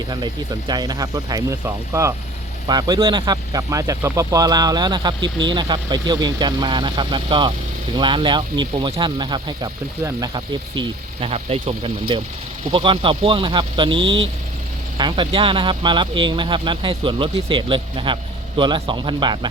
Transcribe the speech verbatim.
ท่านใดที่สนใจนะครับรถไถมือสองก็ฝากไว้ด้วยนะครับกลับมาจากสปป.ลาวแล้วนะครับคลิปนี้นะครับไปเที่ยวเวียงจันทร์มานะครับนัดก็ถึงร้านแล้วมีโปรโมชั่นนะครับให้กับเพื่อนๆนะครับ เอฟ ซี นะครับได้ชมกันเหมือนเดิมอุปกรณ์ต่อพ่วงนะครับตอนนี้ถังตัดหญ้านะครับมารับเองนะครับนัดให้ส่วนลดพิเศษเลยนะครับตัวละ สองพัน บาทนะ